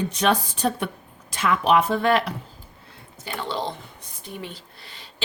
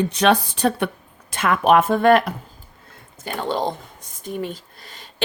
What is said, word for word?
I just took the top off of it. It's getting a little steamy.